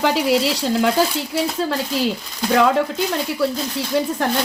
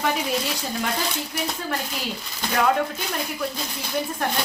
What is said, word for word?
వాటి వేరియేషన్ అన్నమాట. సీక్వెన్స్ మనకి బ్రాడ్ ఒకటి, మనకి కొంచెం సీక్వెన్స్ సన్న